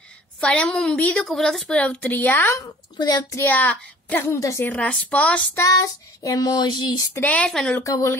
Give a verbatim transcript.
Farem un vídeo que vosaltres podeu triar. Podeu triar preguntes i respostes, emojis tres, bueno, el que vulgueu.